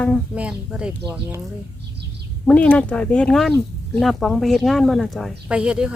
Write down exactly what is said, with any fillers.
แม่นบ่ได้บอกหยังเลยมื้อนี้น่าจอยไปเฮ็ดงานน้าป๋องไปเฮ็ดงานบ่น่าจอยไปเฮ็ด